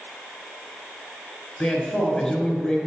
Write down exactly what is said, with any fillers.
They had thought they could only bring